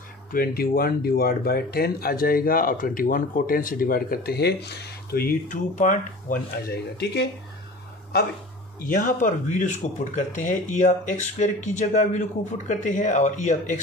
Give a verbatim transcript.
Twenty one divide by ten आ जाएगा और twenty one को टेन से डिवाइड करते हैं तो ये टू पॉइंट वन आ जाएगा। ठीक है, अब यहाँ पर वैल्यूज को पुट करते हैं। ई ऑफ एक्स स्क्वायर की जगह वैल्यू को पुट करते हैं और ई ऑफ एक्स